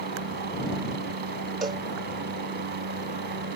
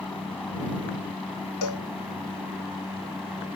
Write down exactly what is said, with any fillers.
(no speech)